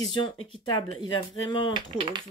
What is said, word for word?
Vision équitable, il va vraiment